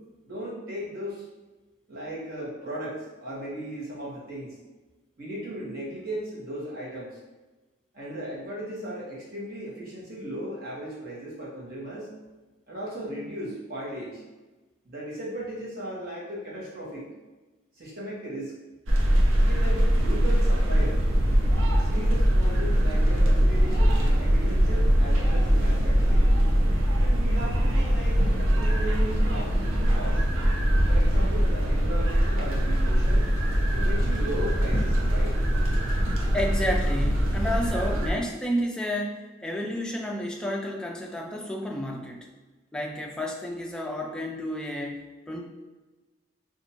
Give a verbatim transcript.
Don't take those like uh, products or maybe some of the things. We need to negligence those items. And the advantages are extremely efficiency, low average prices for consumers, and also reduce spoilage. The disadvantages are like catastrophic, systemic risk, even global supplier, serious problems like reputation, agriculture, as well as manufacturing. And we have to take like sustainable stocks. For example, the environmental contribution to ensure low prices, right? Exactly. And also, next thing is a evolution and historical concept of the supermarket. Like uh, first thing is uh, organ to a